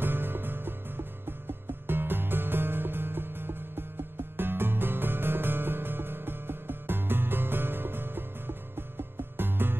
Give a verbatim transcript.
(no speech)